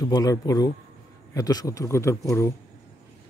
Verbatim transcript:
তো বলার পরও, এত সতর্কতার পরও